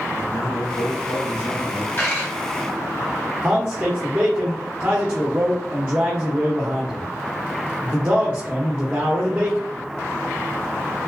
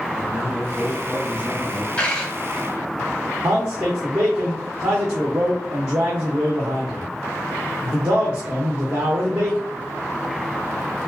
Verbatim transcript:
Hans takes the bacon, ties it to a rope, and drags it away behind him. The dogs come and devour the bacon.